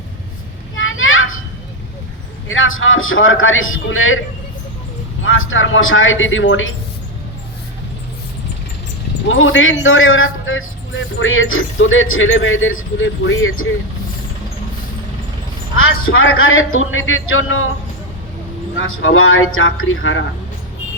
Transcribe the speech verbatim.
এরা সব সরকারি স্কুলের মাস্টার মশাই দিদিমণি। বহুদিন ধরে ওরা তোদের স্কুলে পড়িয়েছে, তোদের ছেলে মেয়েদের স্কুলে পড়িয়েছে। আজ সরকারের দুর্নীতির জন্য ওরা সবাই চাকরি হারা।